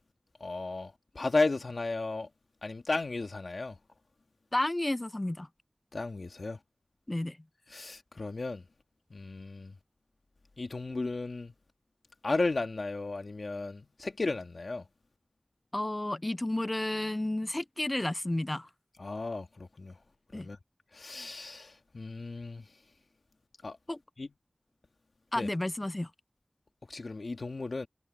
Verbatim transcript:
어, 바다에서 사나요? 아니면 땅 위에서 사나요? 땅 위에서 삽니다. 땅 위에서요? 네네. 그러면 음, 이 동물은 알을 낳나요? 아니면 새끼를 낳나요? 어, 이 동물은 새끼를 낳습니다. 아, 그렇군요. 네. 그러면 음, 아, 혹, 이, 아, 네. 네, 말씀하세요. 혹시 그러면 이 동물은